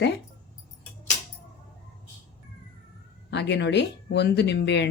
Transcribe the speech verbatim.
ಹಾಗೆ ನೋಡಿ ಒಂದು ನಿಂಬೆಹಣ್ಣು